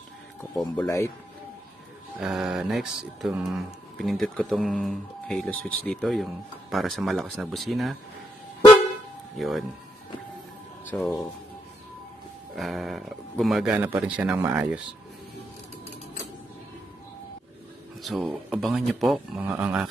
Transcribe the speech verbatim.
Combo light. Uh, next, itong pinindot ko tong halo switch dito, yung para sa malakas na busina. Yun. So, uh, gumagana pa rin siya ng maayos. So, abangan nyo po mga ang